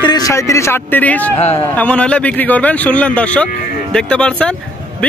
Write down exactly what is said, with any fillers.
সাঁত্রিশ, সাঁত্রিশ, আটত্রিশ এমন হলে বিক্রি করবেন। শুনলেন দর্শক, দেখতে পাচ্ছেন